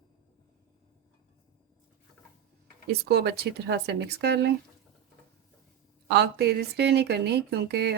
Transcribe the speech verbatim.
इसको अब अच्छी तरह से मिक्स कर लें। आग तेज़ इसलिए नहीं करनी क्योंकि